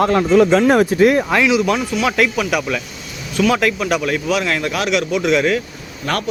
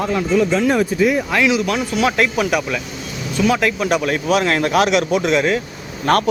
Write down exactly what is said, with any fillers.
பார்க்கலான்றதுக்குள்ள கன்னை வச்சுட்டு ஐநூறுபான்னு சும்மா டைப் பண்ணிட்டாப்புல சும்மா டைப் பண்ணிட்டாப்புல இப்போ பாருங்கள் இந்த கார் கார் போட்டிருக்காரு நாற்பது